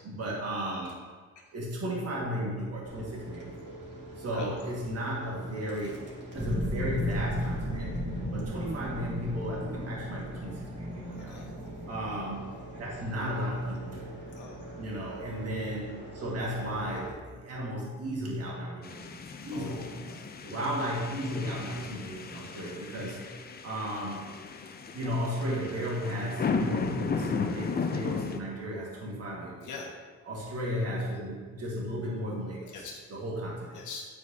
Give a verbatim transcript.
but um, it's twenty-five million people or twenty-six million people. So it's not a very, it's a very vast continent, but twenty-five million people, I think actually might be twenty-six million people now. Um, that's not a lot of people, you know, and then, so that's why animals easily outnumber humans. Wildlife easily outnumber humans in Australia because, um, you know, Australia barely has, Nigeria has twenty-five million. Yeah. Australia has just a little bit more than Lagos. Yes. The whole continent. Yes.